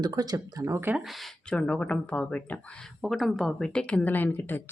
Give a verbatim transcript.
అందుకో చెప్తాను, ఓకేనా. చూడండి, ఒకటం పావు పెట్టాం, ఒకటం పావు పెట్టి కింద లైన్కి టచ్